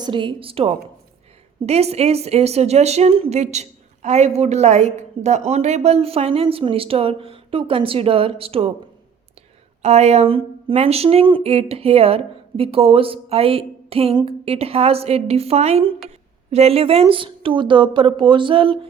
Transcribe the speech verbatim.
Stop. This is a suggestion which I would like the Honorable Finance Minister to consider. Stop. I am mentioning it here because I think it has a defined relevance to the proposal